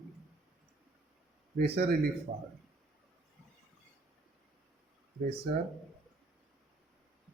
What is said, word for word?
pressure relief valve, pressure